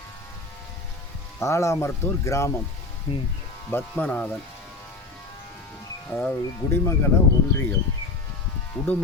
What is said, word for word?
ஆலாமரத்தூர் கிராமம், பத்மநாதன், அதாவது குடிமங்கல ஒன்றியம், உடுமலை